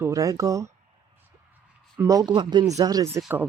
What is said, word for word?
którego mogłabym zaryzykować.